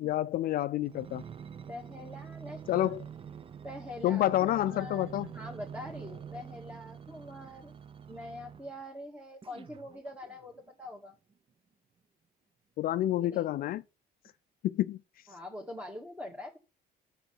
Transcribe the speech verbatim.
याद तो मैं याद ही नहीं करता। पहला चलो नशा। पहला तुम बताओ ना, आंसर तो खुमार। बताओ। हाँ बता रही हूँ, पहला खुमार, नया प्यार है। कौन सी मूवी का गाना है वो तो पता होगा। पुरानी मूवी का गाना है। हाँ वो तो मालूम ही पड़ रहा है।